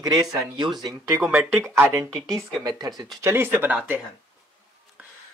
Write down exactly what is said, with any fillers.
Integration using trigonometric identities के method से। चलिए इसे बनाते हैं।